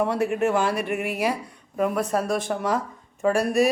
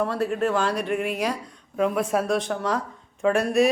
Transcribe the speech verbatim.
சுமந்துக்கிட்டு வாழ்ந்துட்டுருக்கிறீங்க. ரொம்ப சந்தோஷமாக தொடர்ந்து